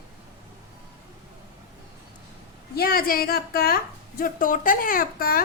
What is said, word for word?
ये आ जाएगा आपका जो टोटल है आपका